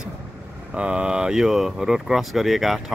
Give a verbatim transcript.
यो road cross गरिएका